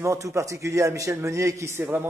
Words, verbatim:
Tout particulier à Michel Meunier qui s'est vraiment